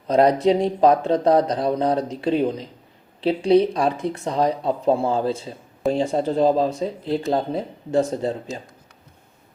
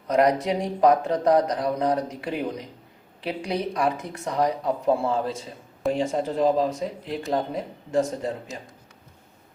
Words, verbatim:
રાજ્યની પાત્રતા ધરાવનાર દીકરીઓને કેટલી આર્થિક સહાય આપવામાં આવે છે? તો અહીંયા સાચો જવાબ આવશે એક લાખ ને દસ હજાર રૂપિયા।